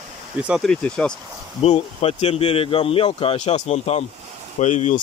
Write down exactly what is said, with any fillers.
И смотрите, сейчас был под тем берегом мелко, а сейчас вон там появился.